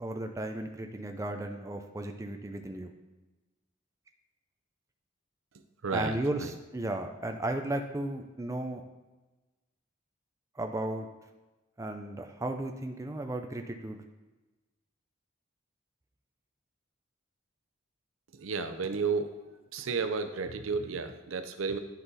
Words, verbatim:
over the time and creating a garden of positivity within you. And Right, yours, right. yeah, and I would like to know about, and how do you think, you know, about gratitude? Yeah, when you say about gratitude, yeah, that's very much